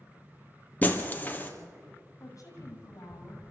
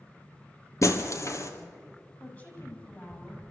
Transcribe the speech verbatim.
Ho chi minh Palau